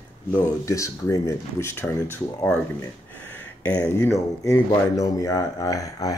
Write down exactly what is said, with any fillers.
little disagreement, which turned into an argument. And, you know, anybody know me, I, I, I